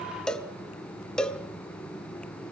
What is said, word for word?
(no speech)